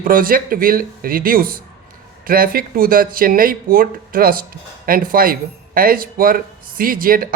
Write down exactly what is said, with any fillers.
project will reduce traffic to the Chennai Port Trust. And five, as per C Z